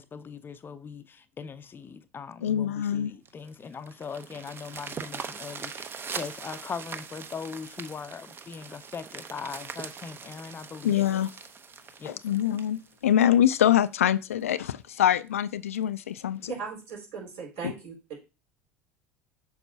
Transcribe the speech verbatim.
believers where we intercede um, when we see things. And also, again, I know Monica mentioned earlier, just uh, covering for those who are being affected by Hurricane Erin, I believe. Yeah. Yes. Amen. Amen. We still have time today. Sorry, Monica, did you want to say something? Yeah, I was just going to say thank you.